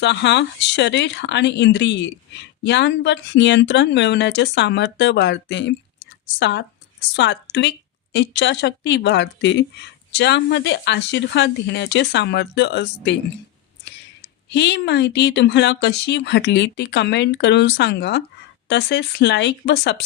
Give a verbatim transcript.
सहा शरीर आणि इंद्रिये यांवर नियंत्रण मिळवण्याचे सामर्थ्य वाढते. सात सात्विक इच्छाशक्ती वाढते, ज्यामध्ये आशीर्वाद देण्याचे सामर्थ्य असते. ही माहिती तुम्हाला कशी वाटली ती कमेंट करून सांगा. तसेच लाईक व सबस्क्राईब